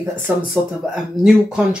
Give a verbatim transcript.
some sort of a new country